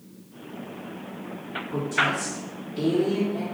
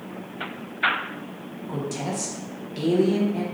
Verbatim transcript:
grotesque, alien, and